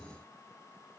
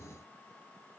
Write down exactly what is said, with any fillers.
(no speech)